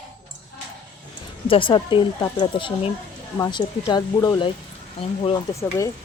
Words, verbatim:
जसा तेल तापलं तसे मी मासे पिठात बुडवलं आहे आणि हळूहळू ते सगळे